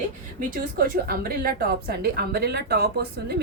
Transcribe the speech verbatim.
మీరు చూసుకోవచ్చు umbrella tops అండి, అంబ్రెల్లా టాప్ వస్తుంది.